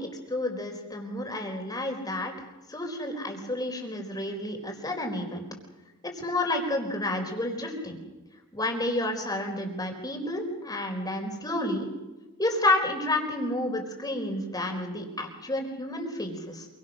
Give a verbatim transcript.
Explore this, the more I realize that social isolation is rarely a sudden event. It's more like a gradual drifting. One day you are surrounded by people, and then slowly you start interacting more with screens than with the actual human faces.